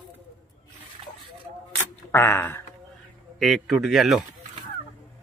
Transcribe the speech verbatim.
आ एक टूट गया, लो।